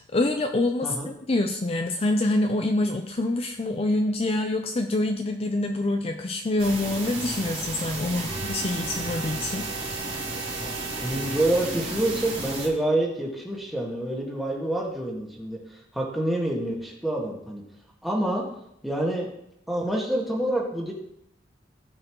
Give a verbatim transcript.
Öyle olmasını Aha. diyorsun yani. Sence hani o imaj oturmuş mu oyuncuya yoksa Joey gibi birine bu rol yakışmıyor mu? Ne düşünüyorsun sen onun şeyi için, rolü için? Oyuncu olarak düşünürsek bence gayet yakışmış yani. Öyle bir vibe'ı var Joe'nin şimdi. Hakkını yemeyelim, yakışıklı adam hani. Ama yani amaçları tam olarak bu